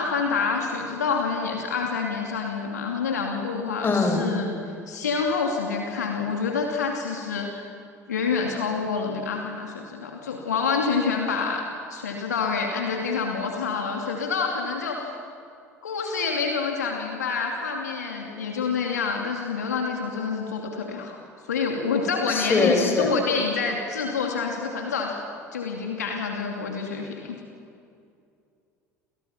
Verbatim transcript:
阿凡达》《水之道》好像也是二三年上映的嘛，然后那两部的话是先后时间看的，我觉得它其实远远超过了那个《阿凡达》《水之道》，就完完全全把《水之道》给按在地上摩擦了，《水之道》可能就故事也没怎么讲明白，画面也就那样，但是《流浪地球》真的是做的特别好，所以我在我眼里，中国电影在制作上其实很早就已经赶上这个国际水平。